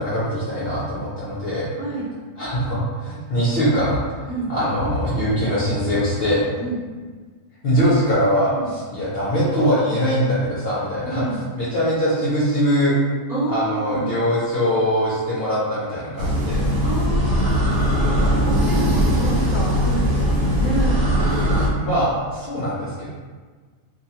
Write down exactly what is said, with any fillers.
長く行きたいなと思ったので、あの、にしゅうかん、あの、有給の申請をして、で、上司からは、うん。いや、ダメとは言えないんだけどさ、みたいな、うん。めちゃめちゃ渋々、ああの、あ。了承してもらったみたいな感じで。ああ、そっか。うん。まあ、そうなんですけど。